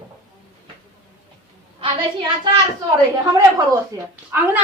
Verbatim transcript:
आ देखी अचार सड़े है हमरे भरोसे अंगना